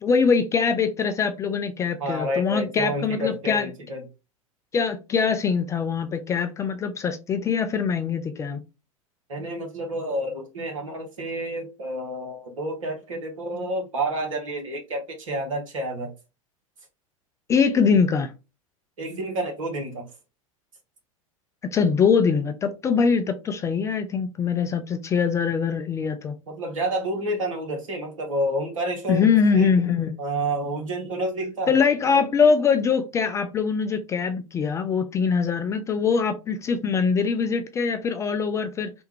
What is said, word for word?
वही वही कैब, एक तरह से आप लोगों ने कैब हाँ किया, तो राइट वहाँ राइट, कैब का सेवेंटी मतलब करके क्या, रेंट सीटर। क्या क्या सीन था वहाँ पे? कैब का मतलब सस्ती थी या फिर महंगी थी कैब? मैंने मतलब अ, उसने हमारे से अ, दो कैब के देखो बारह हजार लिए थे, एक कैब के छह हजार, छह हजार। एक दिन का? एक दिन का नहीं, दो दिन का। अच्छा, दो दिन का, तब तो भाई तब तो सही है। आई थिंक मेरे हिसाब से छह हजार अगर लिया तो। मतलब ज्यादा दूर नहीं था ना उधर से, मतलब अ, ओमकारेश्वर हम्म से हम्म हम्म। अ, उज्जैन तो नजदीक था। तो लाइक आप लोग जो क्या आप लोगों ने जो कैब किया वो तीन हजार में, तो वो आप सिर्फ मंदिर ही विजिट किया या फिर ऑल ओवर फिर